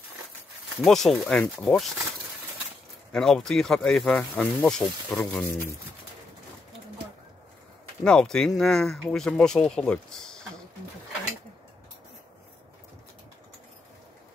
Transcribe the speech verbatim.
mossel en worst. En Albertien gaat even een mossel proeven. Nou Albertien, uh, hoe is de mossel gelukt?